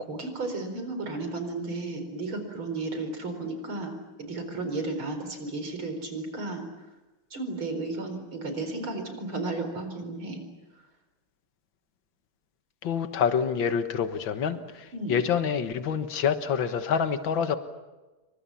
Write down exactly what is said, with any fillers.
거기까지는 생각을 안 해봤는데 네가 그런 예를 들어보니까 네가 그런 예를 나한테 지금 예시를 주니까 좀 내 의견, 그러니까 내 생각이 조금 변하려고 하기는 해. 또 다른 예를 들어보자면 음, 예전에 일본 지하철에서 사람이 떨어져